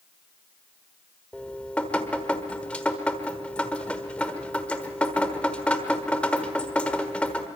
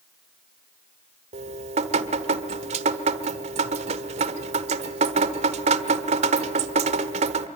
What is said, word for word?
(no speech)